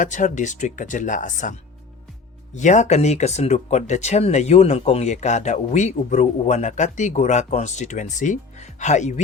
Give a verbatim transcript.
Achar District ka Jilla Assam. Ya kani kasendup kot da chem na yu nangkong yeka da wi ubru uwana kategora constituency ha iwi